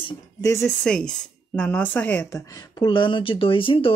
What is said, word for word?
dezesseis na nossa reta, pulando de dois em dois.